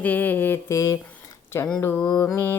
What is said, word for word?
देते चंडू मी